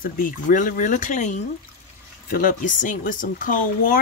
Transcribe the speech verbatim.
to be really, really clean. Fill up your sink with some cold water.